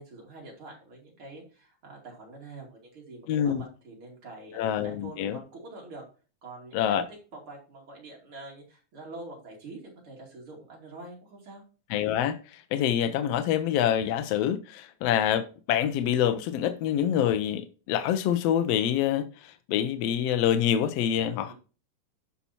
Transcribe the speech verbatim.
Sử dụng hai điện thoại với những cái, a, tài khoản ngân hàng và những cái gì mà cần bảo Ừm. mật thì nên cài, à, Rồi, mình iPhone hiểu. còn cũ thôi cũng được. Còn những cái Rồi. thích vọc vạch mà gọi điện, ờ, Zalo hoặc giải trí thì có thể là sử dụng Android cũng không sao. Hay quá. Vậy thì, à, cho mình hỏi thêm bây giờ giả sử là bạn thì bị lừa một số tiền ít, nhưng những người lỡ xui xui bị, ơ, bị bị lừa nhiều á thì họ